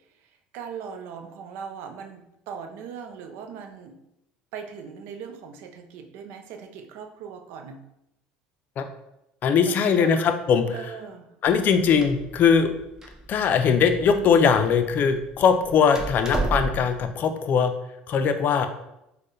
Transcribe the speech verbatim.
การหล่อหลอมของเราอะมันต่อเนื่อง หรือว่ามันไปถึงในเรื่องของเศรษฐกิจด้วยไหม? เศรษฐกิจครอบครัวก่อนน่ะ ครับ อันนี้ใชมันเ่กี่ยวไหม? เลยนะครับผม เออ อันนี้จริง ๆ คือถ้าเห็นได้ ยกตัวอย่างเลย คือครอบครัวฐานะปานกลางกับครอบครัว เขาเรียกว่า